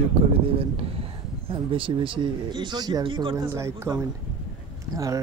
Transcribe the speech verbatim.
করে দিবেন, বেশি বেশি শেয়ার করবেন, লাইক কমেন্ট আর